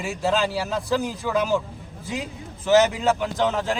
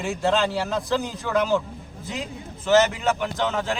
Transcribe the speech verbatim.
धरा आणि यांना सम इन्शुर्ड अमाऊंट जी सोयाबीनला पंचावन्न हजार